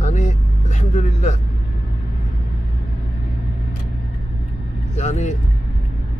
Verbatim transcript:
يعني الحمد لله يعني